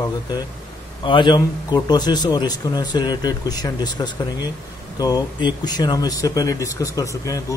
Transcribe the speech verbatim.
स्वागत है। आज हम कोर्टोसिस और स्क्यूनेंस से रिलेटेड क्वेश्चन डिस्कस करेंगे। तो एक क्वेश्चन हम इससे पहले डिस्कस कर चुके हैं,